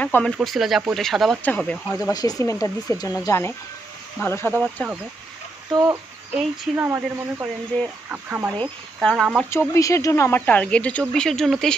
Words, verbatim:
Comment করছিল যে আপু এটা সাদা বাচ্চা হবে, হয়তো বা সে সিমেন্টটা দিসের জন্য জানে ভালো সাদা বাচ্চা হবে। তো এই ছিল আমাদের মনে করেন যে খামারে, কারণ আমার চব্বিশের জন্য আমার টার্গেট যে চব্বিশের জন্য তেইশ